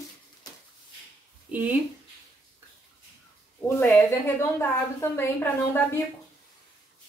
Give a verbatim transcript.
E o leve arredondado também, para não dar bico.